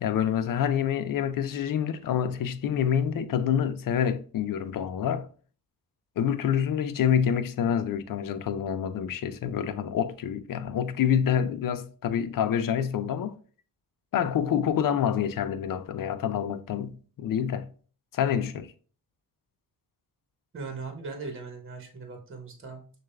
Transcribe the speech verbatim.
Yani böyle mesela her yeme yemekte seçeceğimdir ama seçtiğim yemeğin de tadını severek yiyorum doğal olarak. Öbür türlüsünde hiç yemek yemek istemezdi büyük ihtimalle canım tadını almadığım bir şeyse. Böyle hani ot gibi yani ot gibi de biraz tabii tabiri caizse oldu ama ben koku, kokudan vazgeçerdim bir noktada ya tad almaktan değil de. Sen ne düşünüyorsun? Yani abi ben de bilemedim ya şimdi baktığımızda.